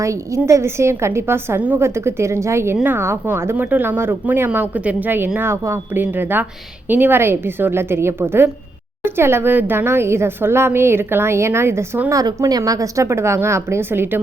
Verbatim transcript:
இந்த விஷயம் கண்டிப்பாக சண்முகத்துக்கு தெரிஞ்சால் என்ன ஆகும், அது மட்டும் இல்லாமல் ருக்மணி அம்மாவுக்கு தெரிஞ்சால் என்ன ஆகும் அப்படின்றதா இனி வர எபிசோடில் தெரிய போகுது. செலவு தனம் இதை சொல்லாமே இருக்கலாம், ஏன்னா இதை சொன்னால் ருக்மணி அம்மா கஷ்டப்படுவாங்க அப்படின்னு சொல்லிட்டு